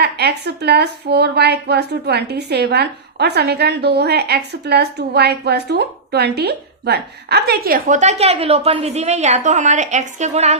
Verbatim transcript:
X plus four Y equals to twenty seven और समीकरण दो है x plus two Y equals to twenty one. अब देखिए होता क्या है विलोपन विधि में, या तो हमारे x के गुणांक